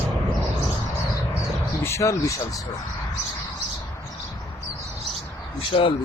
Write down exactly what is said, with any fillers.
বিশাল বিশাল ছড়া, বিশাল